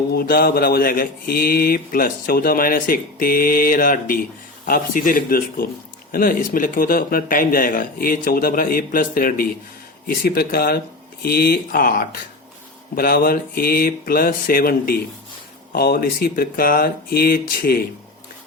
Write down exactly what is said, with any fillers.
चौदह बराबर जाएगा ए प्लस चौदह माइनस एक तेरह डी। आप सीधे लिख दो इसको, है ना, इसमें लिखे हो तो अपना टाइम जाएगा। ए चौदह बराबर ए प्लस तेरह डी। इसी प्रकार ए आठ बराबर ए प्लस सेवन डी और इसी प्रकार ए छः